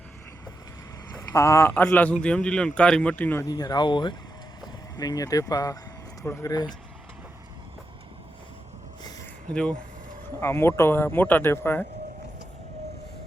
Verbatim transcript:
આ આટલા સુધી સમજી લો ને કારી મટીનો જ અહીંયા રાવો હોય ને અહીંયા ટેપા થોડાક રહે. જો આ મોટો મોટા ટેપા હે.